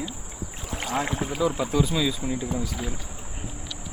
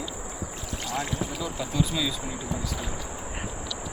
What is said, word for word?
நான் கிட்டத்தட்ட ஒரு பத்து வருஷமாக யூஸ் பண்ணிகிட்டு இருக்கேன் விசிறிகள்.